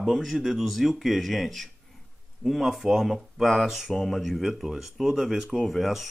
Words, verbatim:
Acabamos de deduzir o que, gente? Uma forma para a soma de vetores. Toda vez que houver a